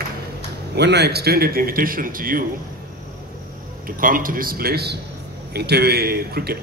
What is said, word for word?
When I extended the invitation to you to come to this place, Entebbe Cricket